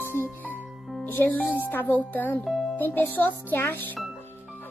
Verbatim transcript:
que Jesus está voltando. Tem pessoas que acham